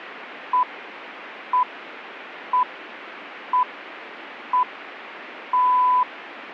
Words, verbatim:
(no speech)